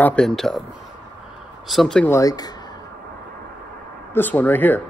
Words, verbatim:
drop-in tub. Something like this one right here.